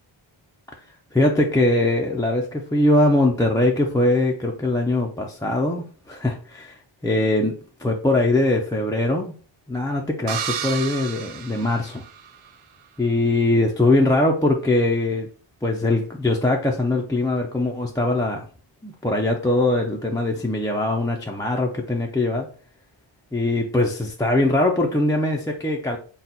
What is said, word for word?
Fíjate que la vez que fui yo a Monterrey, que fue creo que el año pasado, eh, fue por ahí de febrero. Nada, no te creas, fue por ahí de, de- de marzo. Y estuvo bien raro porque pues el, yo estaba cazando el clima a ver cómo estaba la, por allá todo el tema de si me llevaba una chamarra o qué tenía que llevar. Y pues estaba bien raro porque un día me decía que